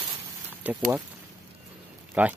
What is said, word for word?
chất quất. Rồi